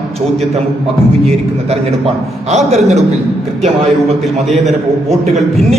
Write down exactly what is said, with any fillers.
ചോദ്യത്തെ അഭിമുഖീകരിക്കുന്ന തെരഞ്ഞെടുപ്പാണ്. ആ തെരഞ്ഞെടുപ്പിൽ കൃത്യമായ രൂപത്തിൽ മതേതര വോട്ടുകൾ ഭിന്നി